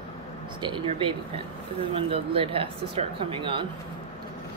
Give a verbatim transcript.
Stay in your baby pen. This is when the lid has to start coming on.